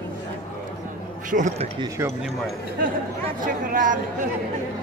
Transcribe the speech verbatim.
В шортах еще обнимает.